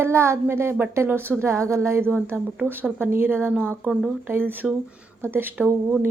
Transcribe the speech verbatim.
ಎಲ್ಲ ಆದಮೇಲೆ ಬಟ್ಟೆಲಿ ಒರೆಸಿದ್ರೆ ಆಗಲ್ಲ ಇದು ಅಂತ ಅಂದ್ಬಿಟ್ಟು ಸ್ವಲ್ಪ ನೀರೆಲ್ಲನೂ ಹಾಕ್ಕೊಂಡು ಟೈಲ್ಸು ಮತ್ತು ಸ್ಟೌವು